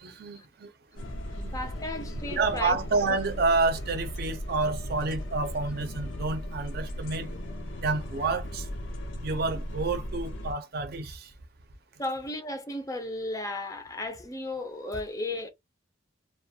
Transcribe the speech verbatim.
Pasta and stir Yeah, fry. pasta and uh, stir fish are solid uh, foundation. Don't underestimate them. What's your go-to pasta dish? Probably a simple uh, aglio uh, e